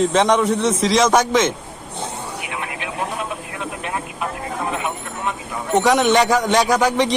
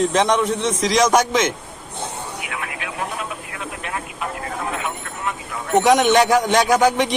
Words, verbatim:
বেনারসি দিলে সিরিয়াল থাকবে? ওখানে লেখা লেখা থাকবে কি